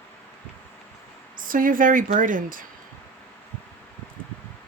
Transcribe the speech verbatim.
So you're very burdened.